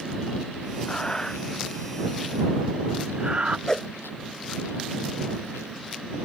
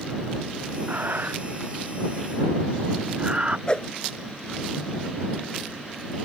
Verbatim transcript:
(no speech)